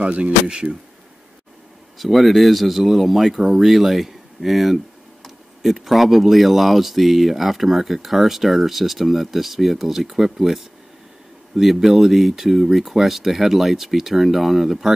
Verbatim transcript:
causing the issue. So what it is is a little micro relay, and it probably allows the aftermarket car starter system that this vehicle is equipped with the ability to request the headlights be turned on or the park